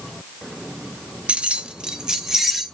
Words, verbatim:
(no speech)